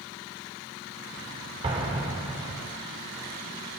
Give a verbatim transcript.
(no speech)